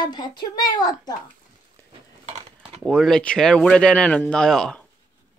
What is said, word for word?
배추 매웠다. 원래 제일 오래된 애는 나야.